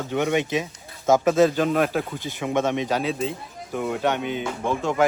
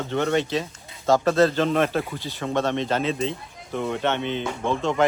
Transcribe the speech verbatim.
জুবাইর ভাইকে। তো আপনাদের জন্য একটা খুশির সংবাদ আমি জানিয়ে দিই, তো এটা আমি বলতেও পারি